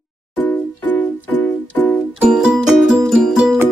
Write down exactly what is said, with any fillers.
(no speech)